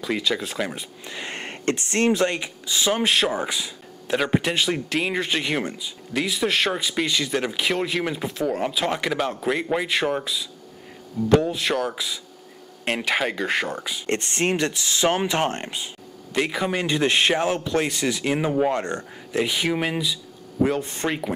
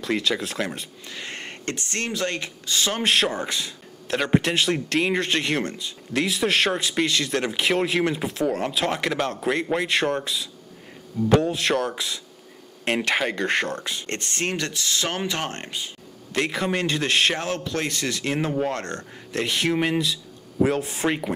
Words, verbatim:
Please check disclaimers. It seems like some sharks that are potentially dangerous to humans. These are the shark species that have killed humans before. I'm talking about great white sharks, bull sharks, and tiger sharks. It seems that sometimes they come into the shallow places in the water that humans will frequent.